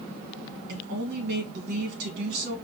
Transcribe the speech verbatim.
and only made believe to do so